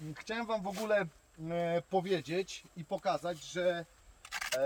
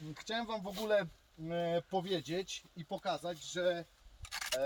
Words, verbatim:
chciałem Wam w ogóle powiedzieć i pokazać, że